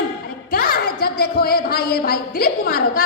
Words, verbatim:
अरे क्या है जब देखो ए भाई ए भाई दिलीप कुमार होगा।